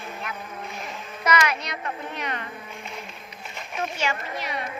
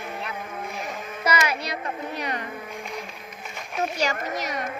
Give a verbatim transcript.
Saatnya kak punya. Tuh Kia punya.